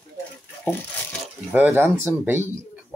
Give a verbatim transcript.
Oh, verdant and beak.